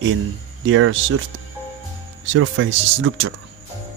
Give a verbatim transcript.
in their surface structure.